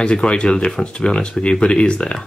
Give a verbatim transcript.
Makes a great deal of difference, to be honest with you, but it is there.